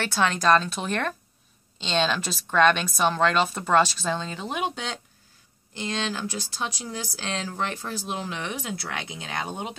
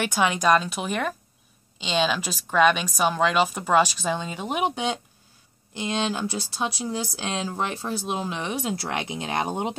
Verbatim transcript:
very tiny dotting tool here. And I'm just grabbing some right off the brush because I only need a little bit. And I'm just touching this in right for his little nose and dragging it out a little bit.